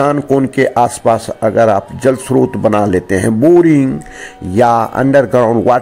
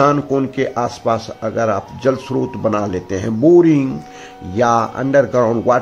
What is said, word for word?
कोन के आसपास अगर आप जल स्रोत बना लेते हैं, बोरिंग या अंडरग्राउंड वाटर